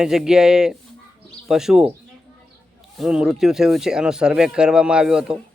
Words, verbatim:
જગ્યાએ પશુઓનું મૃત્યુ થયું છે એનો સર્વે કરવામાં આવ્યો હતો।